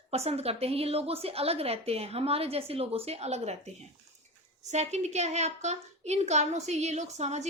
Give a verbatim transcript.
पसंद करते हैं, ये लोगों से अलग रहते हैं, हमारे जैसे लोगों से अलग रहते हैं। सेकंड क्या है आपका, इन कारणों से ये लोग सामाजिक